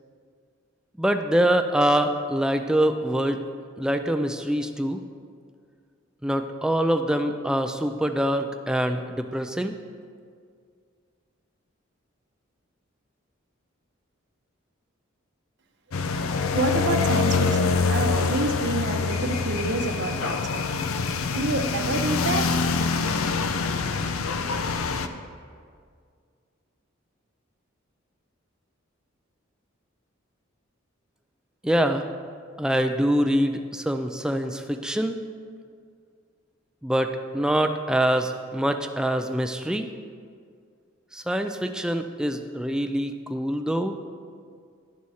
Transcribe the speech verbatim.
But there are lighter, ver- lighter mysteries too. Not all of them are super dark and depressing. What about science fiction? I've always been a little curious about that. Do you ever read that? Yeah, I do read some science fiction, but not as much as mystery. Science fiction is really cool though.